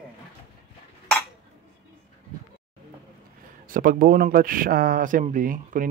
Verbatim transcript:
Sa pagbuo ng clutch uh, assembly, kunin